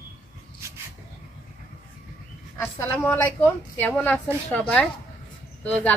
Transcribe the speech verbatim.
আসসালামু আলাইকুম, কেমন আছেন সবাই? তো